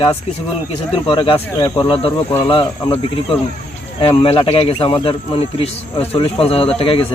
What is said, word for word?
গাছ কিছুক্ষণ কিছুদিন পরে গাছ করলা ধরবো, করলা আমরা বিক্রি করবো, মেলা টাকা গেছে আমাদের, মানে তিরিশ চল্লিশ পঞ্চাশ হাজার টাকা গেছে।